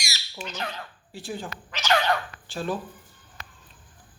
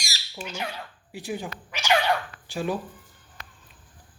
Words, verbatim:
कौन है? पीछे जाओ, चलो।